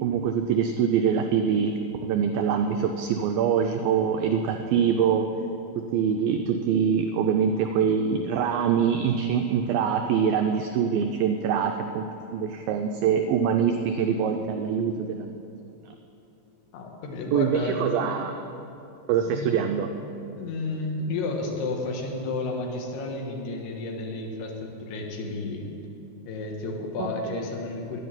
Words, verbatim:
comunque tutti gli studi relativi ovviamente all'ambito psicologico, educativo, tutti, tutti ovviamente quei rami incentrati, rami di studio incentrati appunto sulle scienze umanistiche rivolte all'aiuto della persona. Okay, tu invece cosa, cosa stai studiando? Mm, io sto facendo la magistrale in ingegneria delle infrastrutture civili, eh, si occupa, cioè,